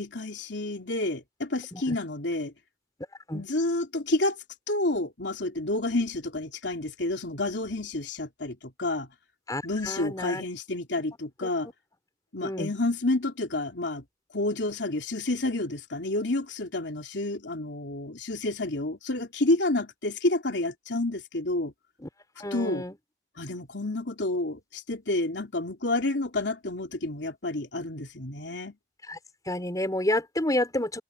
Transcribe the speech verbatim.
り返しで、やっぱり好きなので、うん。ずっと気が付くと、ま、そうやって動画編集とかに近いんですけど、その画像編集しちゃったりとか、あ文章あ、を改なる変してみたりとか、ま、エンうん。ハンスメントっていうか、ま、向上作業、修正作業ですかね、より良くするためのしゅうあの、修正作業、それがキリがなくて好きだからやっちゃうんですけど、ふうと、ん。あ、でもこんなことをしてて、なんか報われるのかなって思う時もやっぱりあるんですよね。確かにね、もうやってもやってもちょ